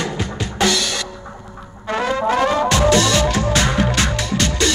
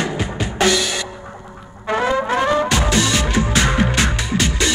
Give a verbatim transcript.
(no speech)